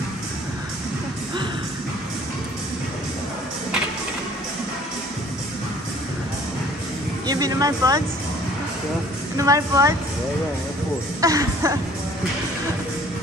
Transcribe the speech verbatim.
Jy bent in my pods? Ja. In my pods? Ja, ja, my pods.